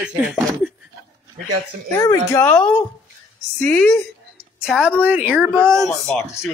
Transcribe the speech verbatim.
We got some. There we go. See, tablet, earbuds.